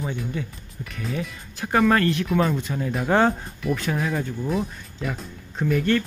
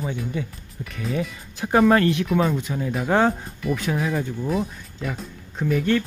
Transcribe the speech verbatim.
되는데 이렇게 착값만 이십구만 구천원에다가 옵션을 해가지고 약 금액이